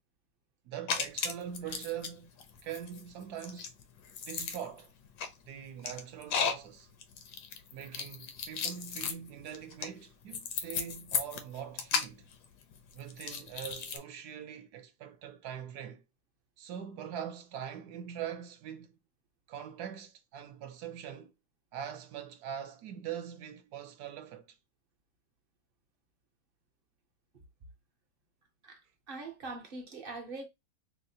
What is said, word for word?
That external pressure can sometimes distort the natural process, making people feel inadequate if they are not healed within a socially expected time frame. So perhaps time interacts with context and perception as much as it does with personal effort. I completely agree